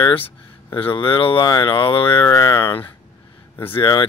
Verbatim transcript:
There's a little line all the way around. And see how